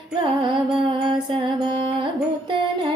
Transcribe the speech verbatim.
गावा सवा भूतल